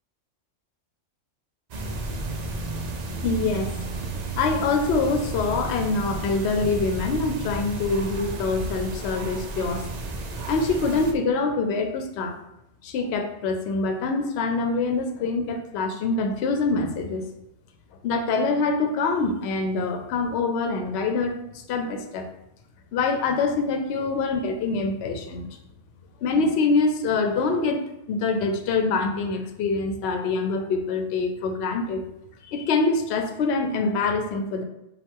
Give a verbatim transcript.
Yes. I also saw an uh, elderly woman trying to use the self-service kiosk and she couldn't figure out where to start. She kept pressing buttons randomly and the screen kept flashing confusing messages. The teller had to come and uh, come over and guide her step by step, while others in the queue were getting impatient. Many seniors uh, don't get the digital banking experience that younger people take for granted. It can be stressful and embarrassing for them.